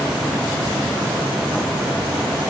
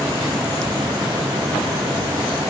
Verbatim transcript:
(no speech)